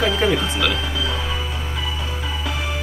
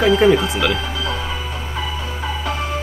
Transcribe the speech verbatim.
いっかいにかいめ勝つんだね。